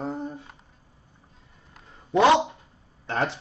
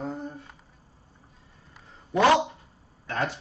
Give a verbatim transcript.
Well, that's